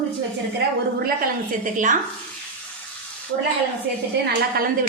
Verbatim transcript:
குறித்து வச்சிருக்கிற ஒரு உருளைக்கிழங்கு சேர்த்துக்கலாம். உருளைக்கிழங்கு சேர்த்துட்டு நல்லா கலந்து